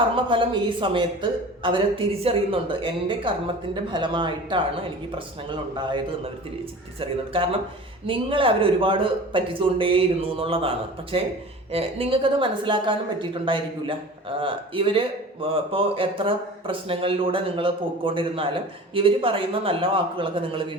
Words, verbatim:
കർമ്മഫലം ഈ സമയത്ത് അവർ തിരിച്ചറിയുന്നുണ്ട്. എൻ്റെ കർമ്മത്തിൻ്റെ ഫലമായിട്ടാണ് എനിക്ക് പ്രശ്നങ്ങൾ ഉണ്ടായത് എന്നവർ തിരിച്ച് തിരിച്ചറിയുന്നുണ്ട്. കാരണം നിങ്ങളെ അവർ ഒരുപാട് പറ്റിച്ചുകൊണ്ടേയിരുന്നു എന്നുള്ളതാണ്. പക്ഷേ നിങ്ങൾക്കത് മനസ്സിലാക്കാനും പറ്റിയിട്ടുണ്ടായിരിക്കില്ല. ഇവർ ഇപ്പോൾ എത്ര പ്രശ്നങ്ങളിലൂടെ നിങ്ങൾ പോയിക്കൊണ്ടിരുന്നാലും ഇവർ പറയുന്ന നല്ല വാക്കുകളൊക്കെ നിങ്ങൾ